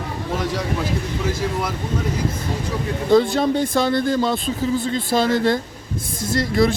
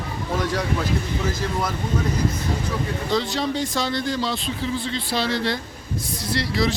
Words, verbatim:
olacak, başka bir proje mi var? Bunları hepsini çok yakın. Özcan Bey sahnede, Mahsun Kırmızıgül sahnede. Sizi göreceğiz.